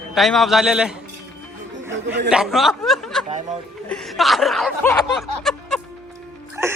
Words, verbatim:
Time of झालेला आहे. Time of.